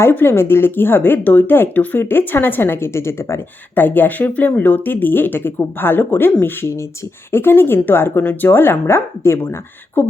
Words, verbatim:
High ফ্লেমে দিলে কি হবে, দইটা একটু ফেটে ছানা ছানা কেটে যেতে পারে। তাই গ্যাসের ফ্লেম লোতে দিয়ে এটাকে খুব ভালো করে মিশিয়ে নিচ্ছি। এখানে কিন্তু আর কোনো জল আমরা দেব না। খুব